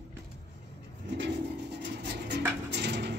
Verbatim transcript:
(no speech)